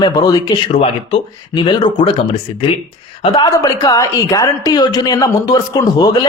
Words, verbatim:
ಬರೋದಕ್ಕೆ ಶುರುವಾಗಿತ್ತು, ನೀವೆಲ್ಲರೂ ಕೂಡ ಗಮನಿಸಿದ್ದೀರಿ. ಅದಾದ ಬಳಿಕ ಈ ಗ್ಯಾರಂಟಿ ಯೋಜನೆಯನ್ನ ಮುಂದುವರಿಸಿಕೊಂಡು ಹೋಗಲೇ